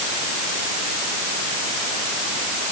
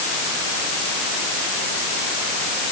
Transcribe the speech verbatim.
(no speech)